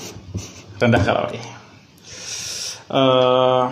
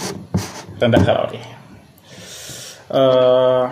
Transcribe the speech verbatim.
rendah kalori. Uh,